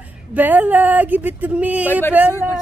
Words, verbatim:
Bella, give it to me, Bella.